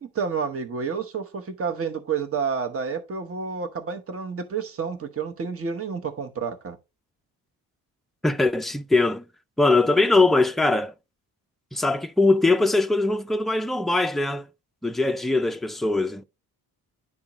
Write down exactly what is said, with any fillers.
Então, meu amigo, eu se eu for ficar vendo coisa da, da Apple, eu vou acabar entrando em depressão, porque eu não tenho dinheiro nenhum para comprar, cara. Te entendo. Mano, eu também não, mas, cara, tu sabe que com o tempo essas coisas vão ficando mais normais, né? Do dia a dia das pessoas.